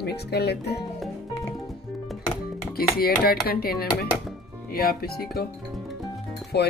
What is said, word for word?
mix कर लेते हैं किसी एयरटाइट कंटेनर में, या आप इसी को फॉइल